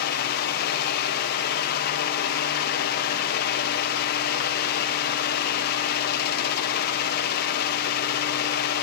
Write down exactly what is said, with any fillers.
(no speech)